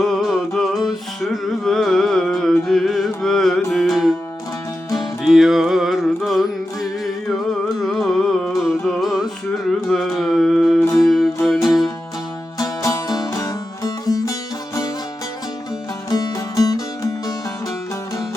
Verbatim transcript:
Da sür beni beni diyardan diyara da sür beni beni.